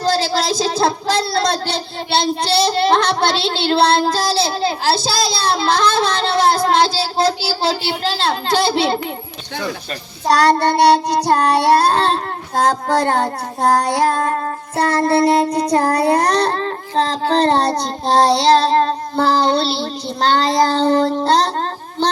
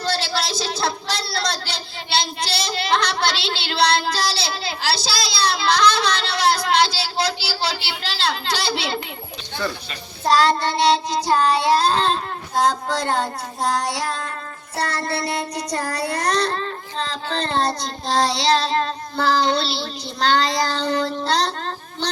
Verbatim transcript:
एकोणीसशे छप्पन्न मध्ये त्यांचे महापरिनिर्वाण झाले। अशा या महामानवास माझे कोटी कोटी प्रणाम। जय भीम। चांदण्याची छाया कापराची काया, चांदण्याची छाया कापराची काया, माऊलीची माया होता